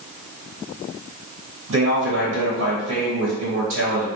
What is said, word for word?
They often identify fame with immortality.